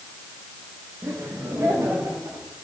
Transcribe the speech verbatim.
(no speech)